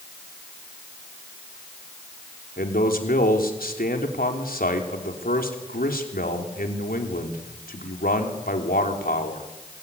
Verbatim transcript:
And those mills stand upon the site of the first grist mill in New England to be run by water power.